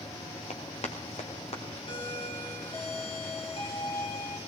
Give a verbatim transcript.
(no speech)